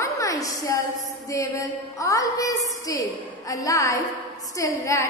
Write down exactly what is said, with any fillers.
On my shelves they will always stay alive, still red